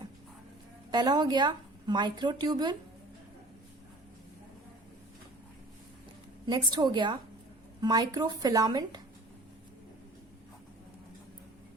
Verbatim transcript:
पहला हो गया माइक्रोट्यूब्यूल, नेक्स्ट हो गया माइक्रोफिलामेंट,